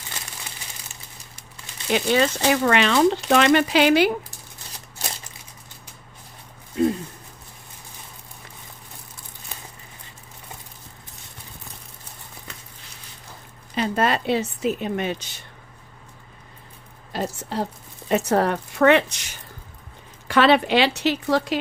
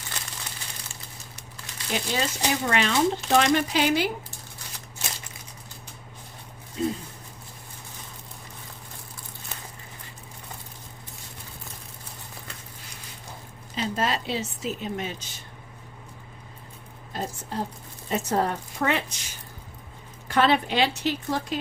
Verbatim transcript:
It is a round diamond painting. And that is the image. It's a, it's a French, kind of antique looking.